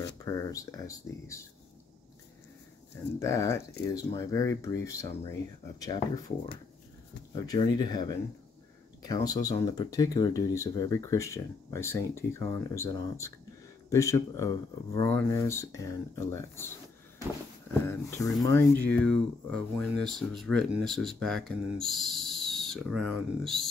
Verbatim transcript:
prayers as these. And that is my very brief summary of Chapter four of Journey to Heaven, Counsels on the Particular Duties of Every Christian by Saint Tikhon Ozanetsk, Bishop of Voronezh and Elets. And to remind you of when this was written, this is back in around the